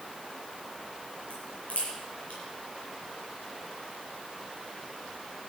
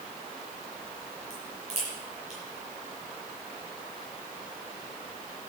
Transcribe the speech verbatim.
(no speech)